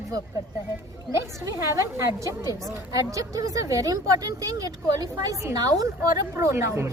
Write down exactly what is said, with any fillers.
Verb करता है। Next we have an adjectives. Adjective is a very important thing. It qualifies noun और a pronoun.